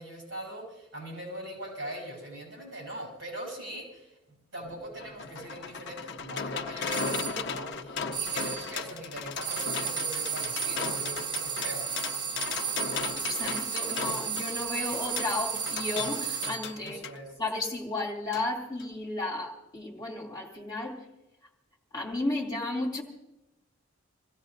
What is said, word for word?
yo he estado, a mí me duele igual que a ellos, evidentemente no, pero sí, tampoco tenemos que ser indiferentes. Exacto, no, yo no veo otra opción ante la desigualdad y la, y bueno, al final, a mí me llama mucho